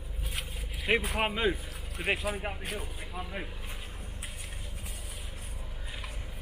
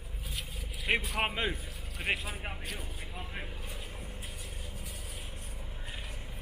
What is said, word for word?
People can't move because they're trying to get up the hill. They can't move.